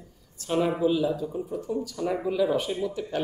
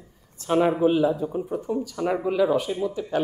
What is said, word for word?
ছানার গোল্লা, যখন প্রথম ছানার গোল্লা রসের মধ্যে ফেলা